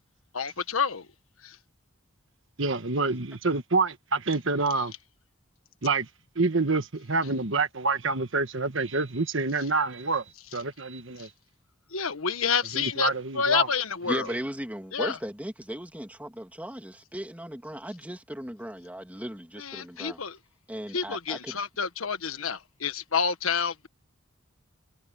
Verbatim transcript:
on patrol. Yeah, but to the point, I think that um, like even just having the black and white conversation, I think that's, we've seen that now in the world. So that's not even a yeah, we have seen that right forever in the world. Yeah, but it was even worse yeah. that day because they was getting trumped up charges, spitting on the ground. I just spit on the ground, y'all. I literally just Man, spit on the people, ground. And people I, getting I could... trumped up charges now in small towns.